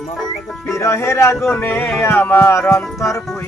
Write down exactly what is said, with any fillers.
বিরহের আগুনে আমার অন্তর